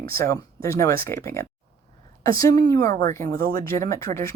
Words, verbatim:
so there's no escaping it. Assuming you are working with a legitimate traditional